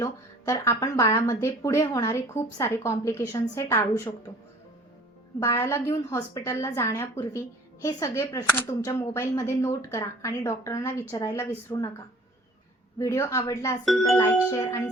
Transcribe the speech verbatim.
तर आपण बाळामध्ये पुढे होणारे खूप सारे कॉम्प्लिकेशन्स हे टाळू शकतो। बाळाला घेऊन हॉस्पिटलला जाण्यापूर्वी हे सगळे प्रश्न तुमच्या मोबाईलमध्ये नोट करा आणि डॉक्टरांना विचारायला विसरू नका। व्हिडिओ आवडला असेल तर लाईक, शेअर आणि